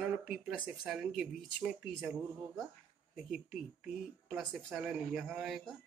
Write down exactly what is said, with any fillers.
और P plus epsilon के बीच में पी ज़रूर होगा। देखिए पी पी प्लस एप्सिलॉन यहाँ आएगा